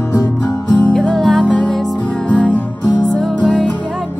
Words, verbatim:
You're the light that lifts me high, so bright, got